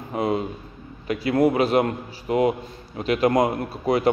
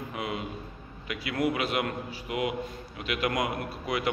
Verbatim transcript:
таким образом, что вот это ну, какое-то